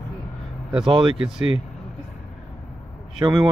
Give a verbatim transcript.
That's all they can see. Show me one.